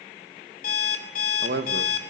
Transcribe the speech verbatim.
However,